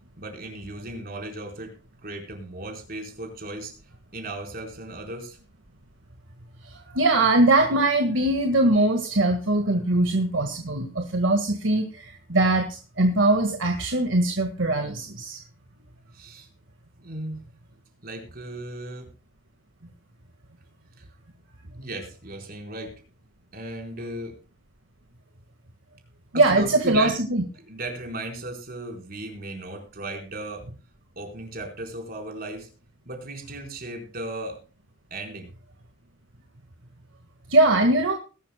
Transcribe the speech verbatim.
but in using knowledge of it, create a more space for choice in ourselves and others. Yeah, and that might be the most helpful conclusion possible, a philosophy that empowers action instead of paralysis. Mm, like, uh, yes, you are saying right. And uh, a Yeah, it's a philosophy that philosophy. that reminds us uh, we may not write the opening chapters of our lives, but we still shape the ending. Yeah, and you know,